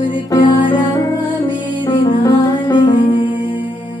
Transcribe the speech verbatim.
प्यारा मेरे नाल है।